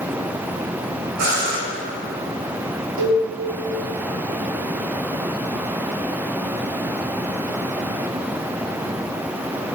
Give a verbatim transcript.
(no speech)